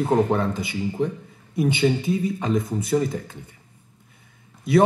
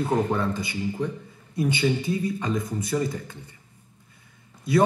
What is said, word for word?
Articolo quarantacinque. Incentivi alle funzioni tecniche.